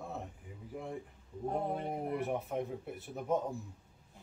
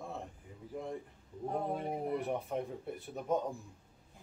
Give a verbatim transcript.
Ah, here we go. Oh, it's our favourite bits at the bottom.